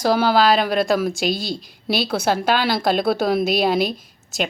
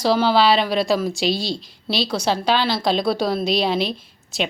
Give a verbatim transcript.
సోమవారం వ్రతం చెయ్యి, నీకు సంతానం కలుగుతుంది అని చెప్ప